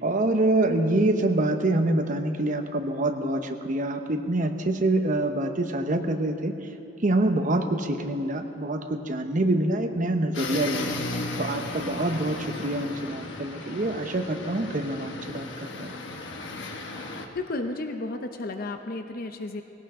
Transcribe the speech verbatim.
और ये सब बातें हमें बताने के लिए आपका बहुत-बहुत शुक्रिया। आप इतने अच्छे से अ, बातें साझा कर रहे थे कि हमें बहुत कुछ सीखने मिला, बहुत कुछ जानने भी मिला, एक नया नज़रिया भी मिला। तो आपका बहुत-बहुत शुक्रिया हमसे बात करने के लिए। आशा करता हूँ फिर हम आपसे बात कर पाएँ। बिल्कुल, मुझे भी बहुत अच्छा लगा आपने इतने अच्छे से